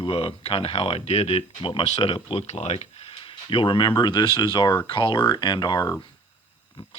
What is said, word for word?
uh, kind of how I did it, what my setup looked like. You'll remember this is our collar and our